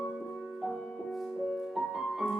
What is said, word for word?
(no speech)